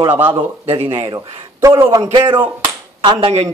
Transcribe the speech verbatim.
lavado de dinero. Todos los banqueros andan en